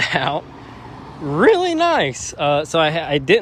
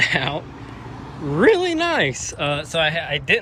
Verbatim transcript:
out really nice. Uh, so I, I didn't